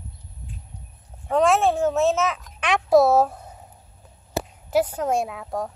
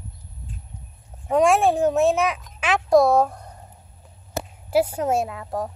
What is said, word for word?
Well, my name's Elena Apple. Just Elena Apple.